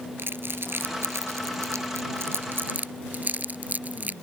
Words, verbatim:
(no speech)